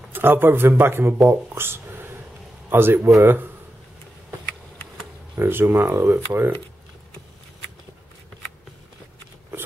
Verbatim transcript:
I'll put everything back in the box, as it were. I'll zoom out a little bit for you.